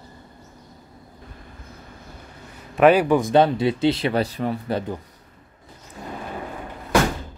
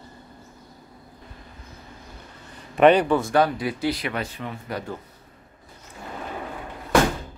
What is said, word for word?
Проект был сдан в две тысячи восьмом году.